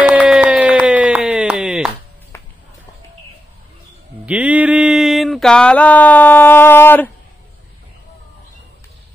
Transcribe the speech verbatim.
Green color.